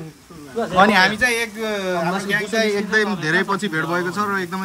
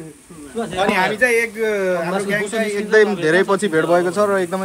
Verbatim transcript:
अनि हामी चाहिँ एक हाम्रो ग्याङ चाहिँ एकदम धेरै पछि भेट भएको छ र एकदम